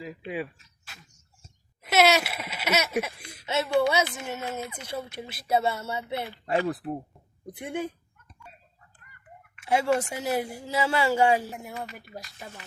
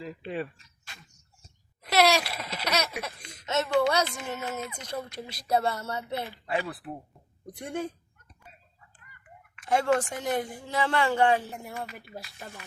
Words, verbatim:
Hayibo wazi mina ngithi sho ukuthi ushidaba ngamaphepha. Hayibo sibu. Uthini? Hayibo sanele namangani ngavete bashidaba.